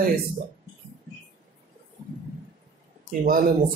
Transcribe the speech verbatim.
يسوع. إيمان